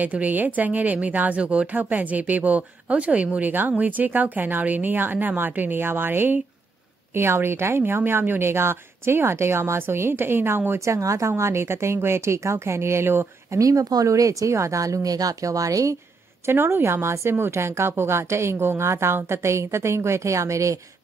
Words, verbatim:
သူတွေရဲ့ကြံခဲ့တဲ့မိသားစုကိုထောက်ပံ့ကြေးပေးဖို့အုပ်ချုပ်ရေးမှုတွေကငွေကြေးကောက်ခံတာတွေနေရာအနှံ့မှာတွေ့နေရပါတယ်။အေရဝတီတိုင်းမြောင်းမြောင်းမြို့နယ်ကကျေးရွာတရွာမှာဆိုရင်တအိမ်တော်ကိုကျပ်ငါးသောင်းကနေတသိန်းခွဲအထိကောက်ခံနေတယ်လို့အမည်မဖော်လိုတဲ့ကျေးရွာသားလူငယ်ကပြောပါတယ်။ကျွန်တော်တို့ရွာမှာစစ်မှုထမ်းကောက်ဖို့ကတအိမ်ကိုငါးသောင်းတသိန်းတသိန်းခွဲထည့်ရမယ်တဲ့